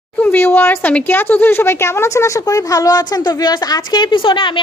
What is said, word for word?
Viewers, আমি কেয়া চৌধুরী। সবাই কেমন আছেন? আশা করি ভালো আছেন। তো ভিউয়ার্স, আজকের এপিসোডে আমি